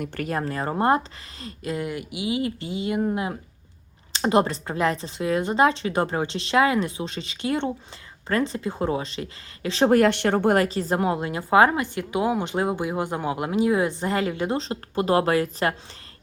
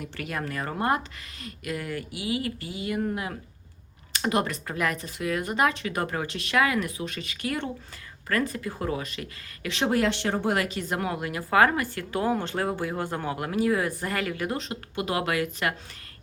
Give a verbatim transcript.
Приємний аромат, і він добре справляється зі своєю задачею, добре очищає, не сушить шкіру. В принципі, хороший. Якщо б я ще робила якісь замовлення в фармасі, то, можливо, би його замовила. Мені з гелів для душу подобаються